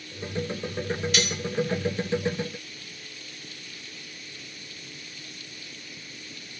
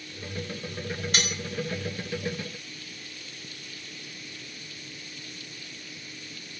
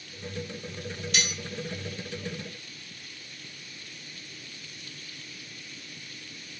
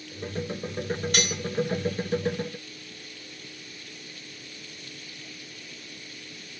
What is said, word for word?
(no speech)